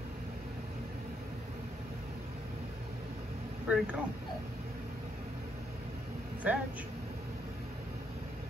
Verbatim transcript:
Where'd it go? Fetch.